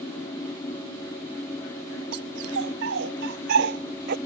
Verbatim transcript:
(no speech)